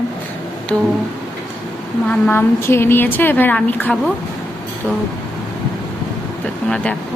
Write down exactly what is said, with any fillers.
তো মাম খেয়ে নিয়েছে, এবার আমি খাবো। তো তোমরা দেখো।